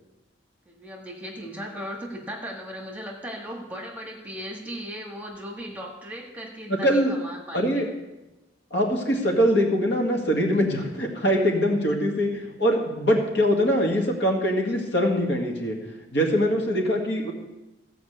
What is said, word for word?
फिर भी आप देखिए तीन चार करोड़ तो कितना टर्नओवर है, मुझे लगता है लोग बड़े-बड़े पीएचडी ये वो जो भी डॉक्टरेट करके इतना शकल नहीं कमा अरे! पाएँगे। आप उसकी शकल देखोगे ना, ना शरीर में जान हाइट एकदम छोटी-सी और बट क्या होता है ना, ये सब काम करने के लिए शर्म नहीं करनी चाहिए। जैसे मैंने उसे देखा कि